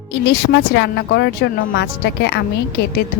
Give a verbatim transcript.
ইলিশ মাছ রান্না করার জন্য মাছটাকে আমি কেটে